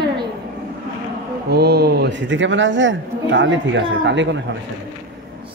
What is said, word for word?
ও CC camera আছে, তাহলে ঠিক আছে, তাহলে কোনো সমস্যা নেই।